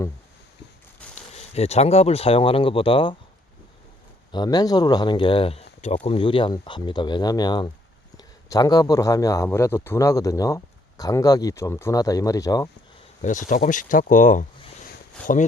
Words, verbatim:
예, 장갑을 사용하는 것보다 어, 맨손으로 하는 게 조금 유리합니다. 왜냐면 장갑으로 하면 아무래도 둔하거든요. 감각이 좀 둔하다 이 말이죠. 그래서 조금씩 잡고 폼이